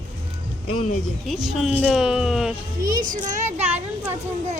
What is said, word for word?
এমন হয়েছে। কি সুন্দর, কি সুন্দর, দারুণ পছন্দ হয়েছে।